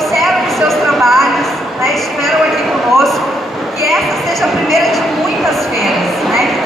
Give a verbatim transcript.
Encerram os seus trabalhos, né, estiveram aqui conosco, que essa seja a primeira de muitas feiras, né?